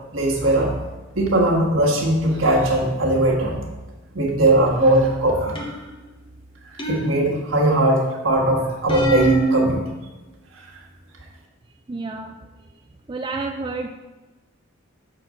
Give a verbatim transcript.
place where uh, people are rushing to catch an elevator with their uh, morning coffee. It made high heart part of our daily commute. Yeah. Well, I have heard